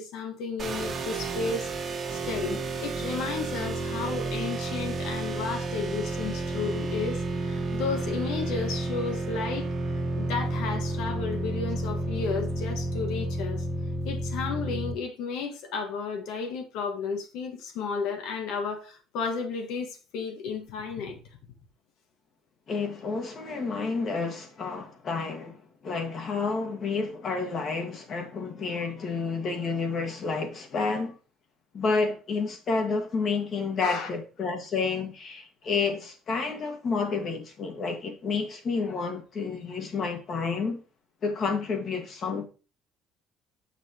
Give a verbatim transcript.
Something unique to space study. It reminds us how ancient and vast existence truly is. Those images shows light that has traveled billions of years just to reach us. It's humbling. It makes our daily problems feel smaller and our possibilities feel infinite. It also reminds us of time, like how brief our lives are compared to the universe lifespan. But instead of making that depressing, it's kind of motivates me. Like it makes me want to use my time to contribute some